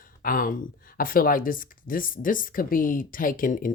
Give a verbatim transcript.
Um, I feel like this this this could be taken in